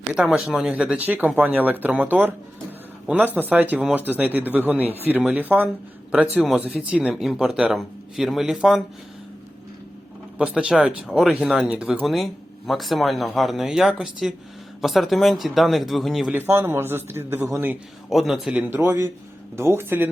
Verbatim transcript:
Вітаємо, шановні глядачі, компанія Електромотор. У нас на сайті ви можете знайти двигуни фірми Ліфан. Працюємо з офіційним імпортером фірми Ліфан. Постачають оригінальні двигуни максимально гарної якості. В асортименті даних двигунів Ліфан можна зустріти двигуни одноциліндрові, двохциліндрові,